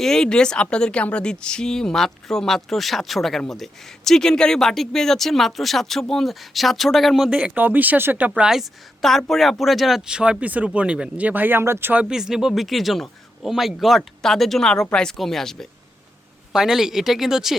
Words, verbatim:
এই ড্রেস আপনাদেরকে আমরা দিচ্ছি মাত্র মাত্র সাতশো টাকার মধ্যে। চিকেন কারি বাটিক পেয়ে যাচ্ছেন মাত্র সাতশো সাতশো টাকার মধ্যে, একটা অবিশ্বাস্য একটা প্রাইস। তারপরে আপুরা যারা ছয় পিসের উপর নেবেন, যে ভাই আমরা ছয় পিস নেব বিক্রির জন্য, ও মাই গড, তাদের জন্য আরও প্রাইস কমে আসবে। ফাইনালি এটা কিন্তু হচ্ছে